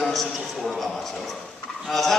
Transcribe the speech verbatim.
Central Florida by myself. Uh,